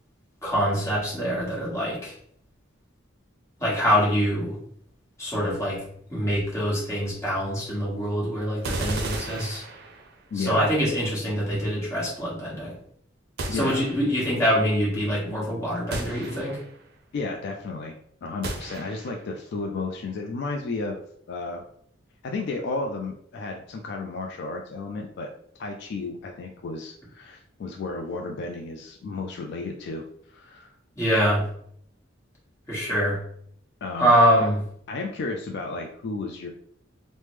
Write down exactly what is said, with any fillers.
concepts there that are like, like how do you sort of like make those things balanced in the world where like divinity exists? So I think it's interesting that they did address bloodbending. So would Yeah. you, would you think that would mean you'd be like more of a waterbender, you think? Yeah, definitely. A hundred percent. I just like the fluid motions. It reminds me of uh I think they all of them had some kind of martial arts element, but Tai Chi I think was was where water bending is most related to. Yeah, for sure. Um, Um, I am curious about like who was your